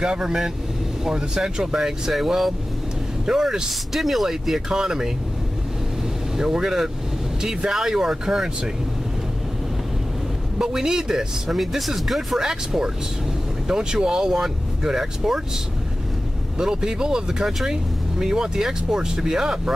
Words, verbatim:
government or the central bank say, well, in order to stimulate the economy, you know, we're going to devalue our currency. But we need this. I mean, this is good for exports. I mean, don't you all want good exports? Little people of the country? I mean, you want the exports to be up, right?